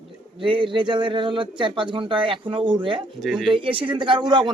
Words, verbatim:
রেজাল্টের হলো চার পাঁচ ঘন্টা এখনো উড়ে, কিন্তু এই সিজন থেকে আর উড়াবো